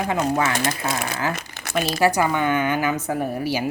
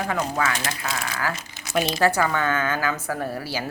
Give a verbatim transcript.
ขนมหวานนะคะวันนี้ก็จะมานำเสนอเหรียญ